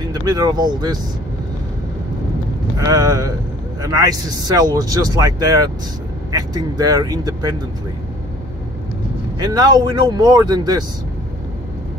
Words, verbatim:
In the middle of all this, uh, an ISIS cell was just like that, acting there independently. And now we know more than this.